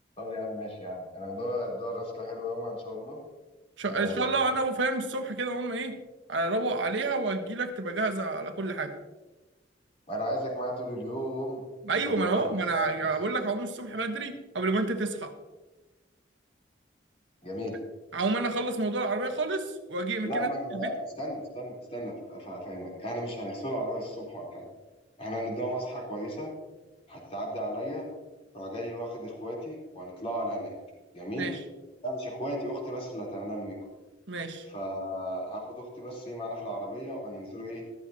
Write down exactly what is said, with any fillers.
طب يا عم ماشي يا عم، انا دور دور راسك حلو يوم ان شاء الله. ش- ان شاء الله و... انا وفاهم الصبح كده اقوم ايه اروق عليها واجي لك تبقى جاهزه على كل حاجه. انا عايزك معايا طول اليوم ايوه، ما أنا اهو، ما تظبط. انا بقول لك اقوم الصبح بدري قبل ما انت تصحى. جميل. اقوم انا اخلص موضوع العربيه خالص واجي من لا كده لا لا، البيت. استنى استنى استنى افهمك، احنا مش هنغسله عربية الصبح ولا حاجة. احنا هنديها مصحة كويسة، هتعدي عليا، راح جاي واخد اخواتي وهنطلعوا على هناك. ماشي. جميل. لا مش اخواتي، اختي بس اللي هتعملها منكم. ماشي. فاخد اختي بس ايه معانا في العربية وهننزلوا ايه